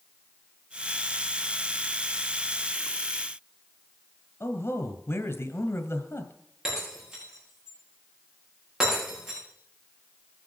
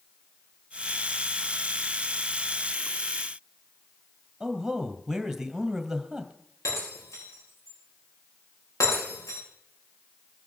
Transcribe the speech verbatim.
Oh ho, where is the owner of the hut?